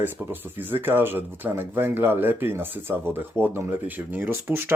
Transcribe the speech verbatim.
jest po prostu fizyka, że dwutlenek węgla lepiej nasyca wodę chłodną, lepiej się w niej rozpuszcza.